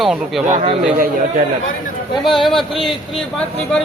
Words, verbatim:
રૂપિયા ભાવ એમાં એમાં ત્રીસ ત્રીસ પાંત્રીસ